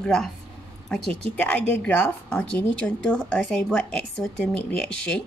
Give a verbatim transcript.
graf. Okey, kita ada graf. Okey, ni contoh uh, saya buat exothermic reaction.